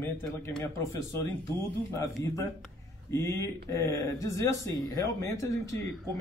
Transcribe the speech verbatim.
Ela que é minha professora em tudo na vida, e é, dizer assim, realmente a gente